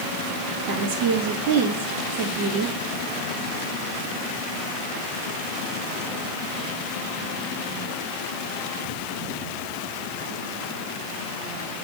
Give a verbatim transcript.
Dance music, please, said Beauty.